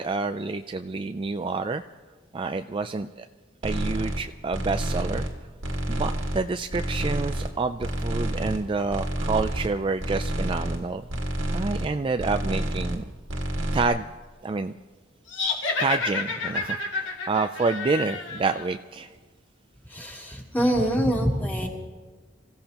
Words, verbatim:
a relatively new author. Uh, it wasn't a huge uh, bestseller, but the descriptions of the food and the culture were just phenomenal. I ended up making tag, I mean, tagging, you know, uh, for dinner that week. Hmm, no, wait.